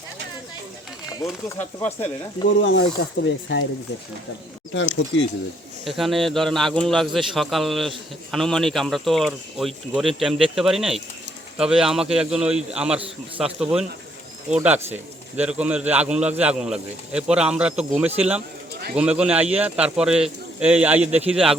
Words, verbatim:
গরু তো ছাড়তে পারছিলে না? গরু আমার এই কাছে এক সাইডে দিতেছে। তার ক্ষতি হয়েছে এখানে ধরেন আগুন লাগছে সকাল আনুমানিক, আমরা তো ওই গরুর টাইম দেখতে পারি নাই, তবে আমাকে একজন ওই আমার স্বাস্থ্য বোন ও ডাকছে যেরকমের যে আগুন লাগছে আগুন লাগছে। এরপরে আমরা তো ঘুমেছিলাম, ঘুমে ঘুমে আইয়া তারপরে এই আইয়ে দেখি যে